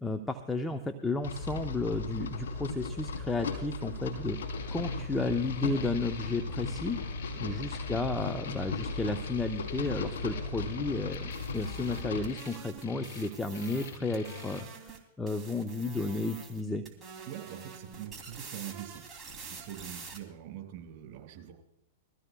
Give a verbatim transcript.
heu, partager en fait l'ensemble, du du processus créatif en fait de quand tu as l'idée d'un objet précis, jusqu'à, bah, jusqu'à la finalité, heu, lorsque le produit, heu, heu, se matérialise concrètement et qu'il est terminé, prêt à être, heu, heu, vendu, donné, utilisé. Ouais, en fait, ça commence toujours par un dessin. J'essaie de me dire, alors moi comme, heu, alors je vends.